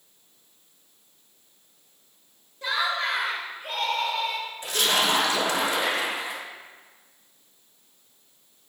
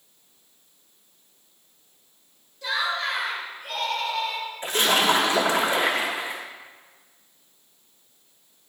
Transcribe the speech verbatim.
(no speech)